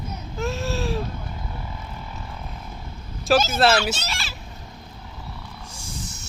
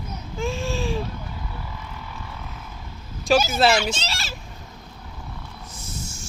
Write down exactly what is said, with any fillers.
Çok güzelmiş.